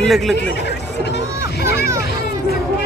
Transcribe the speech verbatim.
Look, look, look.